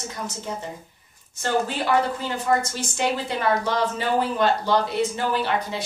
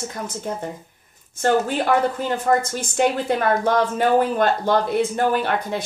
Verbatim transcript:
to come together. So we are the Queen of Hearts. We stay within our love, knowing what love is, knowing our connection